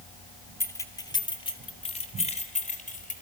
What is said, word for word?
(no speech)